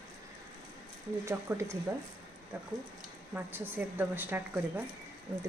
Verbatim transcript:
चकटी थिबा ताकू माछ सेप दबा स्टार्ट करबा।